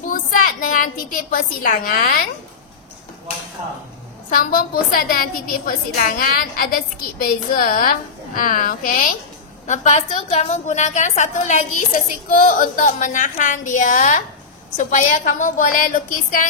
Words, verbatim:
pusat dengan titik persilangan. Sambung pusat dengan titik persilangan. Ada sikit beza. Ha, okey. Lepas tu kamu gunakan satu lagi sesiku untuk menahan dia. Supaya kamu boleh lukiskan